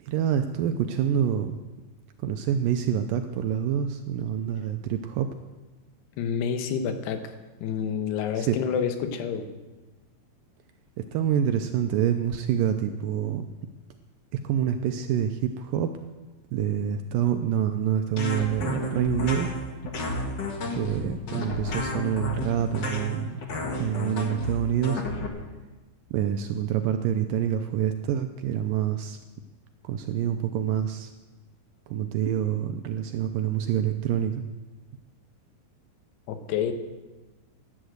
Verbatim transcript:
Mirá, estuve escuchando. ¿Conoces Massive Attack por las dos? Una banda de trip hop. Massive Attack. Mm, la verdad es que no lo Sí, había escuchado. está muy interesante. Es música tipo. Es como una especie de hip hop de Estados. No, no de Estados Unidos, de Reino Unido. Que bueno, empezó a sonar el rap en, en Estados Unidos. Eh, su contraparte británica fue esta, que era más. Con sonido un poco más, como te digo, relacionado con la música electrónica. Ok.